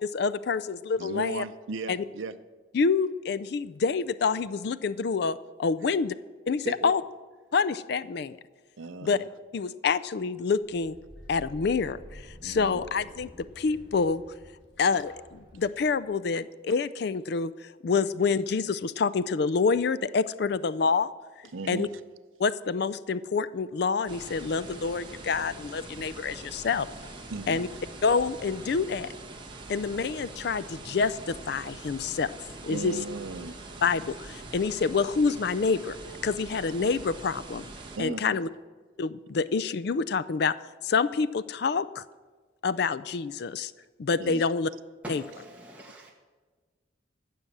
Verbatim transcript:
this other person's little lamb. Yeah, and yeah. you and he, David thought he was looking through a, a window, and he said, "Oh, punish that man." Uh, but he was actually looking at a mirror. So I think the people, uh, the parable that Ed came through was when Jesus was talking to the lawyer, the expert of the law, mm-hmm. and he, what's the most important law? And he said, love the Lord your God and love your neighbor as yourself. Mm-hmm. And go and do that. And the man tried to justify himself. Is his mm-hmm. Bible. And he said, well, who's my neighbor? Because he had a neighbor problem. Mm-hmm. And kind of the issue you were talking about, some people talk about Jesus, but they don't look at the neighbor.